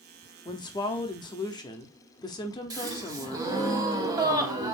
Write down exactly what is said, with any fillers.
When swallowed in solution, the symptoms are similar.